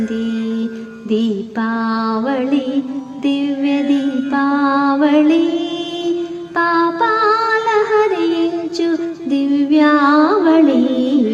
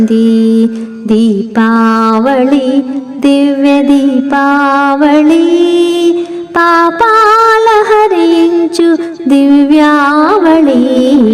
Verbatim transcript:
దీపావళి దివ్య దీపావళి పాపాల హరించు దివ్యావళి